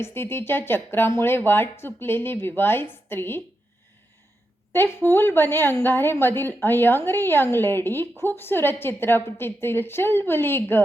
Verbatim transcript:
परिस्थितीच्या चक्रामुळे वाट चुकलेली विवाहित स्त्री, ते फूल बने अंगारे मधील a young ray young lady, खूबसूरत चित्रपटातील चुलबुली गर्ल.